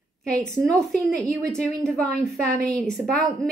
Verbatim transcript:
Okay, it's nothing that you are doing, Divine Feminine. It's about me.